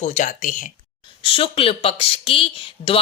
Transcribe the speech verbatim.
हो जाते हैं। शुक्ल पक्ष की द्वा